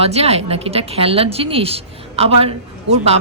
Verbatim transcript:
মজায় নাকি এটা খেলনার জিনিস, আবার ওর বাবা